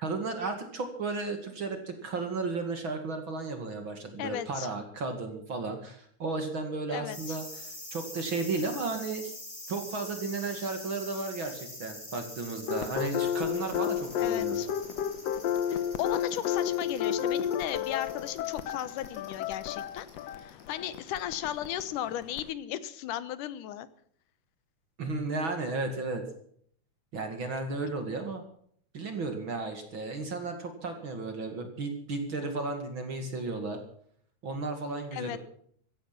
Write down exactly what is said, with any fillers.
Kadınlar artık çok böyle Türkçe rapte kadınlar üzerine şarkılar falan yapılmaya başladı. Böyle Evet. para, kadın falan. O açıdan böyle Evet. aslında çok da şey değil ama hani çok fazla dinlenen şarkıları da var gerçekten baktığımızda. Hani şu kadınlar falan da çok dinliyor. Evet. O bana çok saçma geliyor işte. Benim de bir arkadaşım çok fazla dinliyor gerçekten. Hani sen aşağılanıyorsun orada. Neyi dinliyorsun anladın mı? Yani evet evet. Yani genelde öyle oluyor ama bilemiyorum ya işte. İnsanlar çok takmıyor böyle. Böyle beat, beatleri falan dinlemeyi seviyorlar. Onlar falan güzel. Evet.